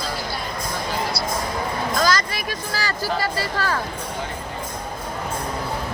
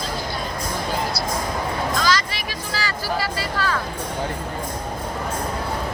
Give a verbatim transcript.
आवाज नहीं के सुना, चुपचाप देखो।